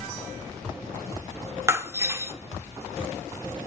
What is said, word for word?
(no speech)